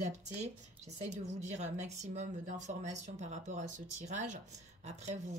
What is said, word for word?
adapter. J'essaye de vous dire un maximum d'informations par rapport à ce tirage. Après, vous